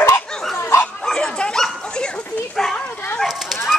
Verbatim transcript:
Over here. We'll see you tomorrow, though.